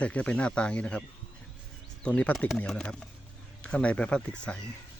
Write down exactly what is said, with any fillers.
แต่จะเป็นหน้าตาอย่างนี้นะครับตรงนี้พลาสติกเหนียวนะครับข้างในเป็นพลาสติกใส